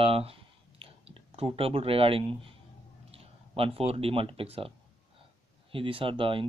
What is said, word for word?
uh, truth table regarding one four demultiplexer. These are the